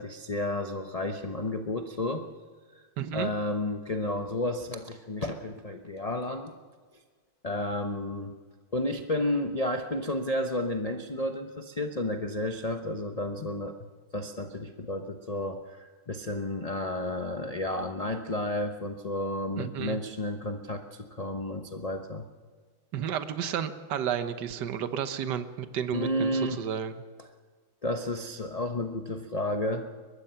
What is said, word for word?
ist sehr so reich im Angebot so. Mhm. Ähm, genau, sowas hört sich für mich auf jeden Fall ideal an. Ähm, und ich bin, ja, ich bin schon sehr so an den Menschen dort interessiert, so an der Gesellschaft, also dann so eine, was natürlich bedeutet so ein bisschen, äh, ja, Nightlife und so mit Mhm. Menschen in Kontakt zu kommen und so weiter. Mhm. Aber du bist dann alleine, gehst du in Urlaub, oder hast du jemanden, mit dem du mitnimmst Mm, sozusagen? Das ist auch eine gute Frage.